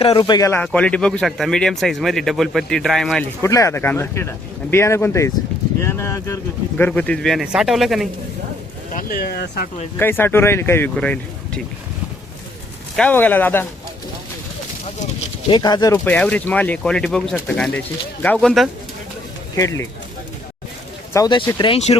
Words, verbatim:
अठरा रुपये गेला. क्वालिटी बघू शकता मीडियम साईज मध्ये डबल पत्ती ड्राय माली. कुठला आहे आता कांदा? बियाणं कोणतं आहे? घरगुतीच बियाणे. साठवलं का नाही? काही साठवू राहिले काही विकू राहिले. ठीक काय बघायला दादा? एक हजार रुपये ॲव्हरेज माल आहे. क्वालिटी बघू शकता कांद्याची. गाव कोणतं? खेडले. चौदाशे त्र्याऐंशी रुपये